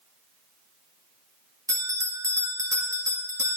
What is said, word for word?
(no speech)